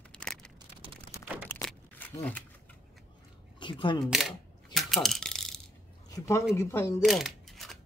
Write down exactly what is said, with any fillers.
네. 기판입니다. 기판. 기판은 기판인데